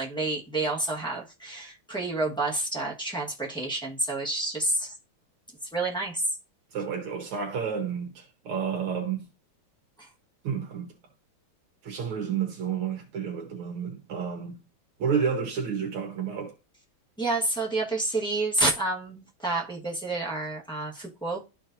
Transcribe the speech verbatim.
Like they they also have pretty robust uh, transportation, so it's just it's really nice. So like Osaka and um, for some reason that's the only one I can think of at the moment. Um, what are the other cities you're talking about? Yeah, so the other cities um, that we visited are uh, Fukuoka.